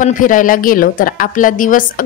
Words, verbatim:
आपण फिरायला गेलो तर आपला दिवस